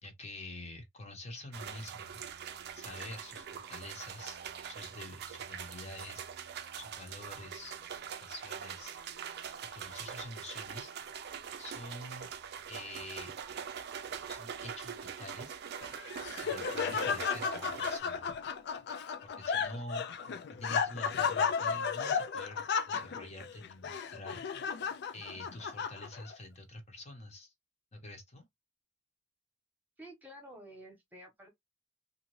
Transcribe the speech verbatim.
ya que conocerse a uno mismo, saber sus fortalezas, sus, deb- sus debilidades, sus valores, sus pasiones y conocer sus emociones son, eh, son hechos vitales para poder florecer como persona. Porque si no tienes una persona vital, no vas a poder desarrollarte ni mostrar eh, tus fortalezas frente a otras personas. ¿No crees tú? Sí, claro, este, aparte.